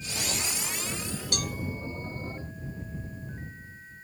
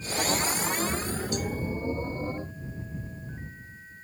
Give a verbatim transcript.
(no speech)